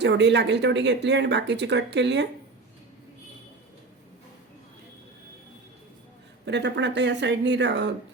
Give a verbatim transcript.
जेवढी लागेल तेवढी घेतली आणि बाकीची कट केली आहे. परत आपण आता या साईडनी